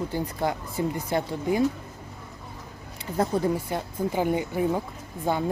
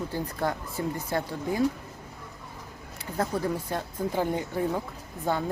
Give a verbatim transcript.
Путинська, сімдесят один. Знаходимося центральний ринок за